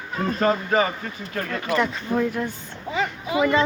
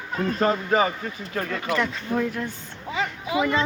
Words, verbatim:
Kumsal bir de akıyor çünkü erkek kalmış. Bir dakika Poyraz. Poyraz.